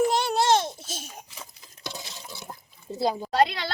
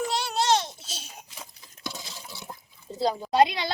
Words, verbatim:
கறி நல்லா